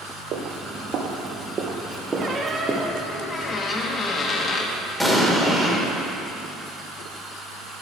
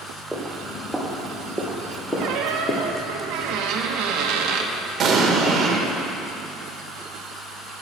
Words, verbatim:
(no speech)